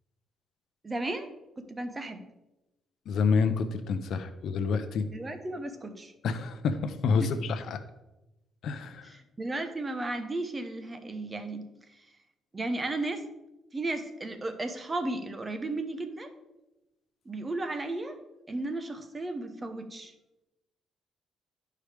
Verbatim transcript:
زمان كنت بانسحب. زمان كنتِ بتنسحبي ودلوقتي؟ دلوقتي ما باسكتش. ما باسيبش حقِّك. دلوقتي ما باعدّيش اله ال يعني يعني أنا ناس في ناس ال أصحابي القريبين منّي جدًا بيقولوا عليَّ إن أنا شخصية ما بتفوّتش.